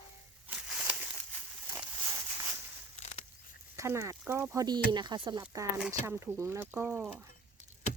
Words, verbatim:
ขนาดก็พอดีนะคะสำหรับการชำถุงแล้วก็